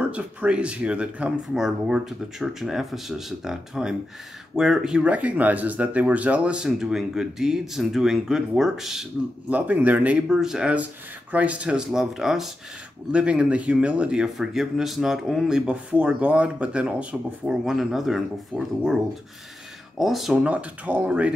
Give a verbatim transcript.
Words of praise here that come from our Lord to the church in Ephesus at that time, where he recognizes that they were zealous in doing good deeds and doing good works, loving their neighbors as Christ has loved us, living in the humility of forgiveness, not only before God, but then also before one another and before the world. Also, not tolerating